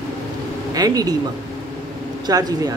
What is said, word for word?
and oedema, चार चीज़ें याद